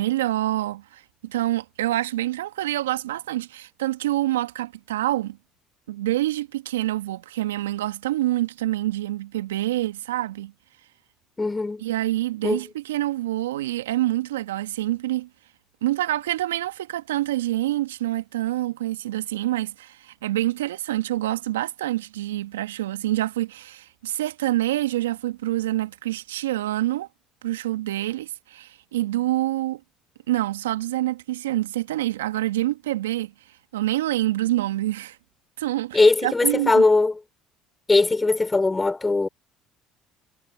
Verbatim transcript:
melhor. Então, eu acho bem tranquilo e eu gosto bastante. Tanto que o Moto Capital, desde pequena eu vou, porque a minha mãe gosta muito também de M P B, sabe? Uhum. E aí, desde Hum. pequena eu vou e é muito legal. É sempre muito legal, porque também não fica tanta gente, não é tão conhecido assim, mas é bem interessante. Eu gosto bastante de ir pra show. Assim, já fui de sertanejo, eu já fui pro Zé Neto Cristiano, pro show deles, e do. Não, só do Zé Neto Cristiano, de sertanejo. Agora de M P B, eu nem lembro os nomes. Então, Esse já que fui você muito. falou, esse que você falou, moto